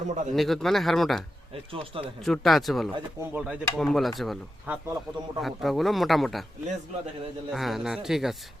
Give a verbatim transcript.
নিখুঁত মানে হাড় মোটা, এই চোষটা দেখেন, চুটটা আছে ভালো, এই যে কম্বলটা, এই যে কম্বল আছে ভালো, হাত পাগুলো কত মোটা মোটা, হাত পাগুলো মোটা মোটা, লেজগুলো দেখেন, এই যে লেজ। হ্যাঁ না ঠিক আছে।